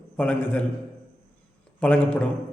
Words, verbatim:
வழங்குதல் வழங்கப்படும்.